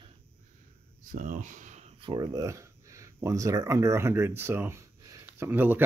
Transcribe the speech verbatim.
So for the ones that are under one hundred, so something to look